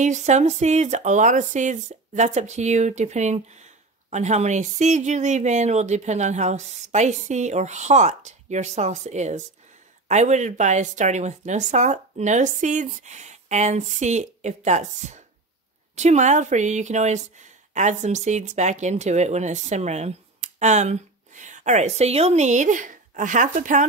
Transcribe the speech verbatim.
Leave some seeds, a lot of seeds, that's up to you. Depending on how many seeds you leave in will depend on how spicy or hot your sauce is. I would advise starting with no sauce, no seeds, and see if that's too mild for you. You can always add some seeds back into it when it's simmering. Um, all right, so you'll need a half a pound